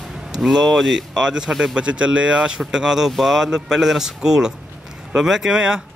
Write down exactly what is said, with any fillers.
लो जी अज साडे बच्चे चले आ छुट्टियां तो बाद पहले दिन स्कूल। रम्या किवें आ?